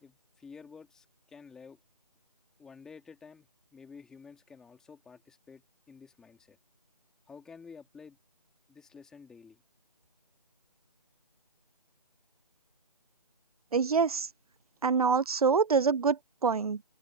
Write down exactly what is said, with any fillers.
If fearbirds can live one day at a time, maybe humans can also participate in this mindset. How can we apply this lesson daily? Yes, and also there's a good point.